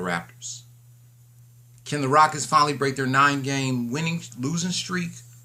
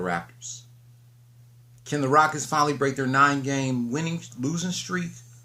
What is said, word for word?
Raptors. Can the Rockets finally break their nine-game winning losing streak